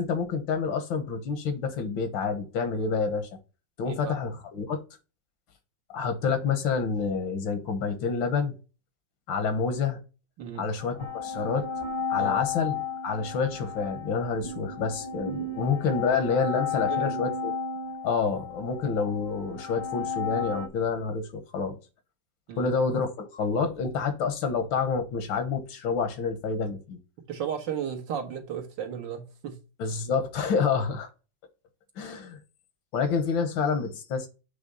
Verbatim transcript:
انت ممكن تعمل اصلا بروتين شيك ده في البيت عادي. بتعمل ايه بقى يا باشا؟ تقوم ايه فاتح بقى؟ الخلاط، احط لك مثلا زي كوبايتين لبن، على موزه، مم. على شويه مكسرات، على اه. عسل، على شويه شوفان. يا نهار اسوخ بس كده. وممكن بقى اللي هي اللمسه الاخيره شويه فول. اه ممكن لو شويه فول سوداني او كده. يا نهار اسود خلاص. كل مم. ده واضرب في الخلاط. انت حتى اصلا لو طعمك مش عاجبه بتشربه عشان الفايده اللي فيه. بتشربه عشان التعب اللي انت وقفت تعمله ده. بالظبط. اه. ولكن في ناس فعلا بتستسهل